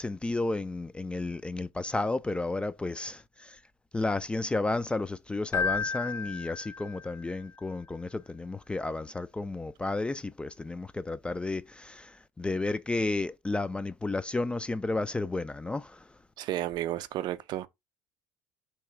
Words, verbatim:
sentido en, en el, en el pasado, pero ahora pues la ciencia avanza, los estudios avanzan y así como también con, con eso tenemos que avanzar como padres y pues tenemos que tratar de, de ver que la manipulación no siempre va a ser buena, ¿no? Sí, amigo, es correcto.